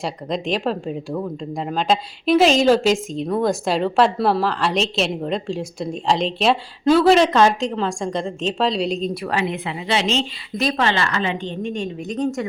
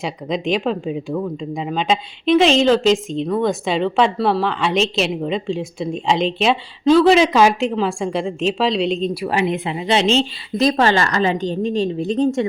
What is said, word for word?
చక్కగా దీపం పెడుతూ ఉంటుందన్నమాట. ఇంకా ఈలోపే సీను వస్తాడు. పద్మమ్మ అలేఖ్యని కూడా పిలుస్తుంది. అలేఖ్య, నువ్వు కూడా కార్తీక మాసం కదా దీపాలు వెలిగించు అనేసి అనగానే, దీపాల అలాంటివన్నీ నేను వెలిగించను